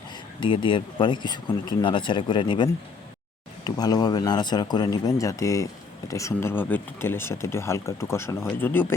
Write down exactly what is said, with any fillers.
দিয়ে দেওয়ার পরে কিছুক্ষণ একটু নাড়াচাড়া করে নেবেন, একটু ভালোভাবে নাড়াচাড়া করে নেবেন যাতে এটা সুন্দরভাবে একটু তেলের সাথে একটু হালকা একটু কষানো হয়। যদিও